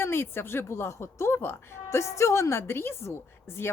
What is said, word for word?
паляниця вже була готова, то з цього надрізу з'явилася